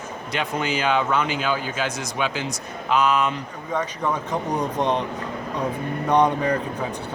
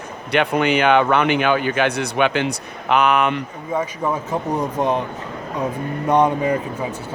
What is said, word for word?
definitely uh, rounding out your guys' weapons. Um, and we've actually got a couple of, uh, of non-American fences